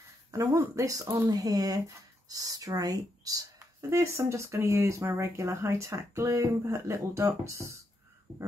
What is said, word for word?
And I want this on here straight. For this I'm just going to use my regular high tack glue and put little dots